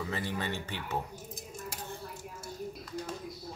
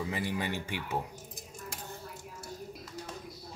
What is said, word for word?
for many, many people.